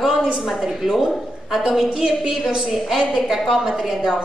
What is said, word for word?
Χρόνισμα τρικλούν, ατομική επίδοση έντεκα κόμμα τριάντα οκτώ.